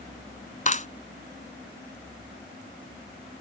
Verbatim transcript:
(no speech)